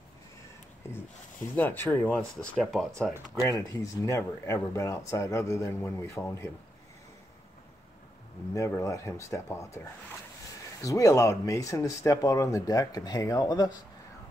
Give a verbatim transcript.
He's, he's not sure he wants to step outside. Granted, he's never, ever been outside other than when we found him. Never let him step out there. Because we allowed Mason to step out on the deck and hang out with us.